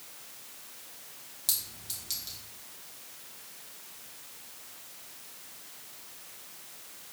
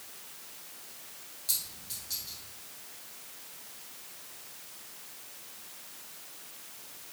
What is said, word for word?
(no speech)